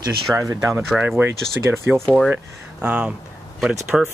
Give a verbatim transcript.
just drive it down the driveway just to get a feel for it. Um, but it's perfect.